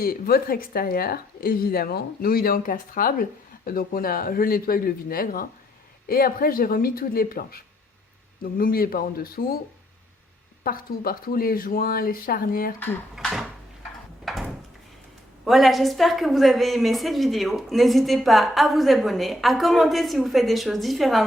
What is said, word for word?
Et votre extérieur, évidemment. Nous, il est encastrable. Donc, on a, je le nettoie avec le vinaigre. Hein. Et après, j'ai remis toutes les planches. Donc, n'oubliez pas en dessous. Partout, partout, les joints, les charnières, tout. Voilà, j'espère que vous avez aimé cette vidéo. N'hésitez pas à vous abonner, à commenter si vous faites des choses différemment.